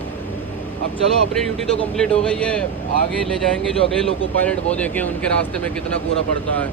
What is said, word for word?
अब चलो अपनी ड्यूटी तो कंप्लीट हो गई है, आगे ले जाएंगे जो अगले लोको पायलट, वो देखें उनके रास्ते में कितना कोहरा पड़ता है।